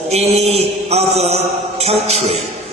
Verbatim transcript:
any other country.